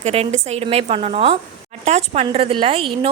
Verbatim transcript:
ரெண்டு சைடுமே பண்ணணும். அட்டாச் பண்ணுறதுல இன்னும்